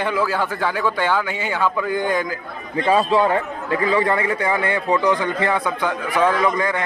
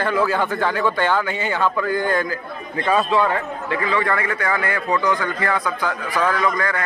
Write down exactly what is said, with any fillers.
लोग यहाँ से जाने को तैयार नहीं है। यहाँ पर ये निकास द्वार है लेकिन लोग जाने के लिए तैयार नहीं है। फोटो सेल्फियाँ सब सारे लोग ले रहे हैं।